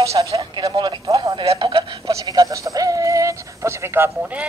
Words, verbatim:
Ho saps, eh? Que era molt habitual a la meva època. Pots hi ficar tostaments, pots hi ficar monets...